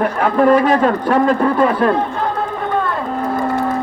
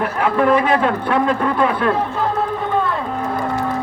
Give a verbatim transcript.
আপনারা এগিয়ে যান, সামনে দ্রুত আসেন।